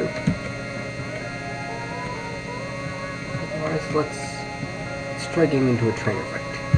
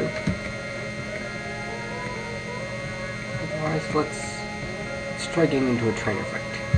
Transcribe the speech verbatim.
Otherwise, let's let's try getting into a trainer fight.